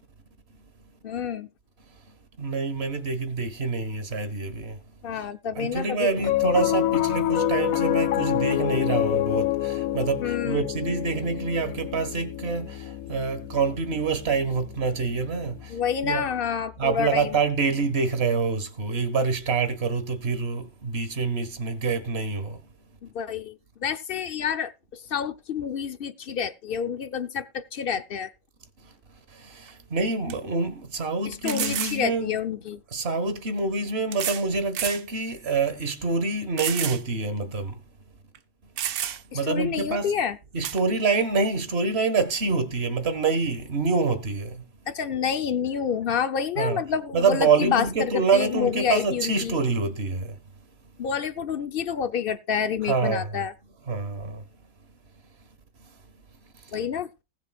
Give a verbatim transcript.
हम्म। नहीं, मैंने देखी देखी नहीं है शायद ये भी। हाँ तभी ना, एक्चुअली मैं तभी। अभी थोड़ा सा पिछले कुछ टाइम से मैं कुछ देख नहीं रहा हूँ बहुत, मतलब वेब हम्म। सीरीज देखने के लिए आपके पास एक कॉन्टिन्यूअस टाइम होना चाहिए ना। वही ना, या हाँ आप पूरा टाइम। लगातार डेली देख रहे हो उसको, एक बार स्टार्ट करो तो फिर बीच में मिस नहीं, गैप नहीं हो। वही। वैसे यार, साउथ की मूवीज भी अच्छी रहती है, उनके कंसेप्ट अच्छे रहते हैं। नहीं, म- उन साउथ की स्टोरी अच्छी मूवीज में, रहती है उनकी। साउथ की मूवीज में मतलब मुझे लगता है कि स्टोरी नहीं होती है, मतलब मतलब स्टोरी उनके नहीं पास होती है। स्टोरी लाइन नहीं, स्टोरी लाइन अच्छी होती है, मतलब नई, न्यू होती है। अच्छा, नहीं न्यू, हाँ वही ना, हाँ, मतलब वो मतलब लक्की बॉलीवुड के भास्कर तुलना करके में एक तो उनके मूवी पास आई थी अच्छी उनकी। स्टोरी होती है। बॉलीवुड उनकी तो कॉपी करता है, रीमेक हाँ बनाता है। हाँ। वही ना।